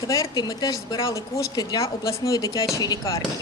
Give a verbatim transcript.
Четвертий ми теж збирали кошти для обласної дитячої лікарні.